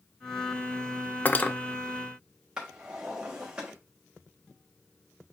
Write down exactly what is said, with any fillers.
(no speech)